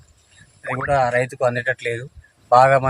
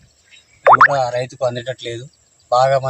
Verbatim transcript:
అది కూడా రైతుకు అందేటట్లేదు. బాగా